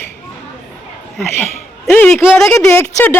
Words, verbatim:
রিকু দাদাকে দেখছো